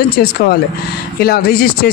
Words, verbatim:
చేసుకోవాలి. ఇలా రిజిస్ట్రేషన్